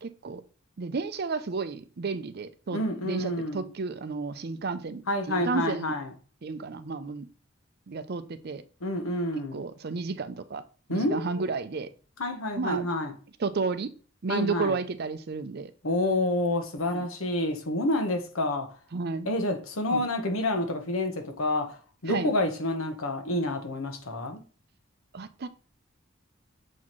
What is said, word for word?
結構で電車がすごい便利で、とうんう電車っていうかん。特急あの新幹線はい新はい幹はい線っはていうんかな、まあ、うんが通っててい。うんう結ん。構そうにじかんとかうにじかんはんんぐらいではいはいはいまあはい。一通りメはイいンどころははい。行けたりするんで、おー、素晴らうんしい。そうなんですか。はいえ、じゃあ、そのなんかミラノとかフィレンツェとか、どこはいが一番なんかいいなと思いました？